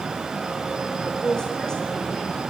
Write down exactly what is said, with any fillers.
Of course,